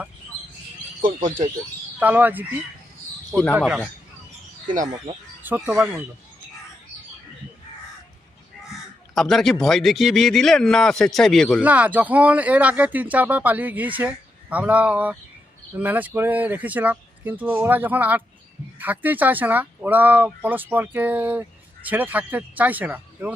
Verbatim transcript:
কোন পঞ্চায়েতে? তালোয়া জিপি। কি নাম আপনার? কি নাম আপনার? সত্যবান মণ্ডল। আপনারা কি ভয় দেখিয়ে বিয়ে দিলেন না স্বেচ্ছায় বিয়ে করলেন? না, যখন এর আগে তিন চারবার পালিয়ে গিয়েছে আমরা ম্যানেজ করে রেখেছিলাম, কিন্তু ওরা যখন আর থাকতেই চাইছে না, ওরা পরস্পরকে ছেড়ে থাকতে চাইছে না এবং